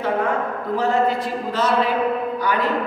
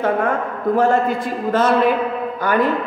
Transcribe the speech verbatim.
तुम्हाला त्याची उदाहरणे आणि